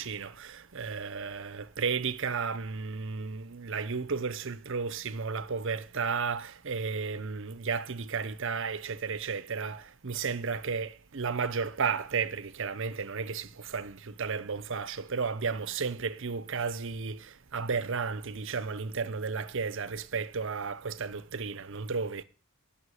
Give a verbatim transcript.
eh, predica mh, l'aiuto verso il prossimo, la povertà, eh, gli atti di carità, eccetera eccetera, mi sembra che la maggior parte, perché chiaramente non è che si può fare di tutta l'erba un fascio, però abbiamo sempre più casi aberranti, diciamo, all'interno della Chiesa rispetto a questa dottrina, non trovi?